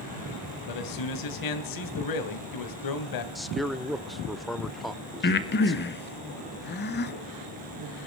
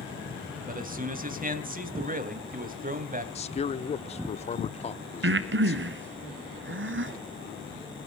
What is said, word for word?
But as soon as his hand seized the railing, he was thrown back. Scaring rooks for Farmer Top.